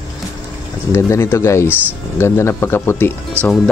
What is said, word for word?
At ang ganda nito guys. Ang ganda ng pagkaputi. So